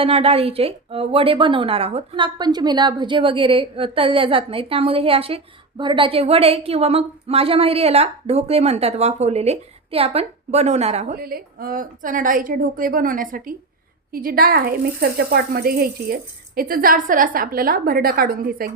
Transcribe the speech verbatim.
चणा डाळीचे वडे बनवणार आहोत। नागपंचमीला भजे वगैरे तळल्या जात नाहीत, त्यामुळे हे असे भरडाचे वडे किंवा मग माझ्या माहेरी याला ढोकळे म्हणतात वाफवलेले, ते आपण बनवणार आहोत। चणा डाळीचे ढोकळे बनवण्यासाठी ही जी डाळ आहे मिक्सरच्या पॉटमध्ये घ्यायची आहे। याचं जाडसर असं आपल्याला भरडा काढून घ्यायचा आहे।